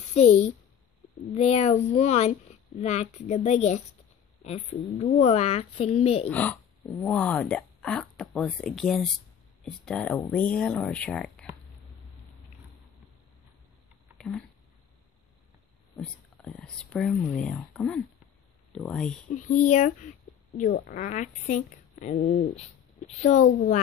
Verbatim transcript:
see there's one that's the biggest. If you're asking me. Wow, the octopus against, is that a whale or a shark? Come on. It's a sperm whale. Come on. Do I? Here, you're asking. I'm so glad.